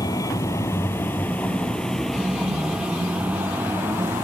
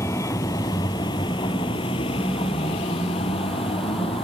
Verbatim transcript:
(no speech)